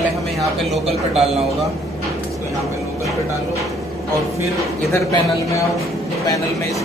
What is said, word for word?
हमें यहाँ पे लोकल पे डालना होगा, इसको यहाँ पे लोकल पे डालो और फिर इधर पैनल में आओ, पैनल में